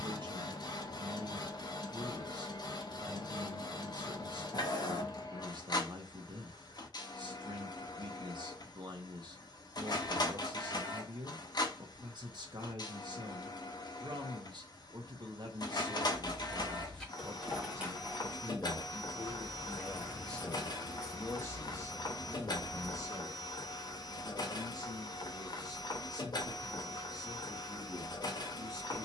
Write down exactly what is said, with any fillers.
Skies and sun, drums, or to the eleven sword, or captain, between that included male and soul, Yorsis, female and the soul, the unseen words, simple, simple beauty, whose